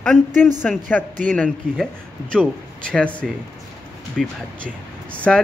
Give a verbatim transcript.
अंतिम संख्या तीन अंक की है जो छः से विभाज्य है।